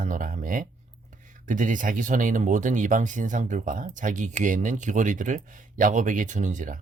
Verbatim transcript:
하노라 하매 그들이 자기 손에 있는 모든 이방 신상들과 자기 귀에 있는 귀걸이들을 야곱에게 주는지라.